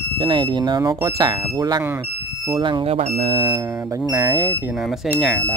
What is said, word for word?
Cái này thì nó nó có trả vô lăng này. Vô lăng các bạn đánh lái ấy, thì là nó sẽ nhả